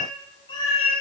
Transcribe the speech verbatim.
(no speech)